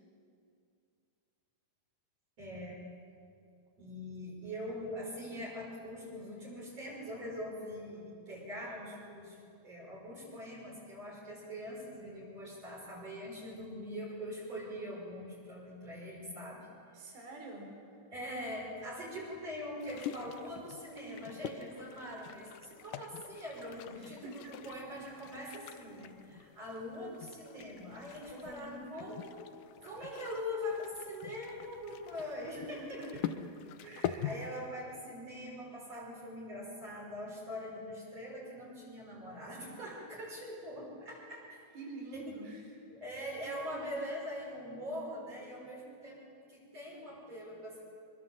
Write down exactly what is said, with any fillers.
É, e, e eu, assim, é, os, os últimos tempos eu resolvi pegar os, os, é, alguns poemas que eu acho que as crianças iriam gostar, sabe? E antes de dormir eu, eu escolhi alguns para eles, sabe? Sério? É, assim, tipo, tem um que ele fala, Lua do Cinema, gente, eles amaram isso. Como assim, Agora? O título do poema já começa assim, né? A Lua do Cinema. Aí eles pararam, como, como é que a Lua vai pro cinema, mãe? Aí ela vai pro cinema, passava um filme engraçado, a história de uma estrela que não tinha namorado. Continuou. Que lindo. É, é uma beleza e um humor, né? E ao mesmo tempo que tem um apelo para